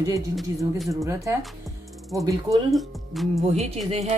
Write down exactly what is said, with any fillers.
मुझे जिन चीज़ों की ज़रूरत है वो बिल्कुल वही चीज़ें हैं